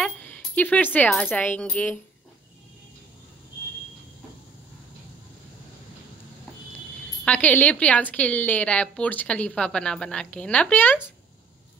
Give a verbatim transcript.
कि फिर से आ जाएंगे। अकेले प्रियांश खेल ले रहा है बुर्ज खलीफा बना बना के ना प्रियांश।